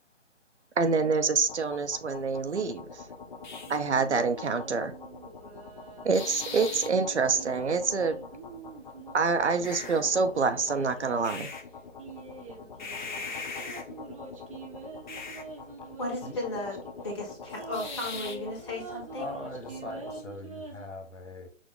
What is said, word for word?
And then there's a stillness when they leave. I had that encounter. It's it's interesting. It's a I, I just feel so blessed, I'm not gonna lie. What has been the biggest cha- oh Sean, were you gonna say something? Uh, I just like so you have a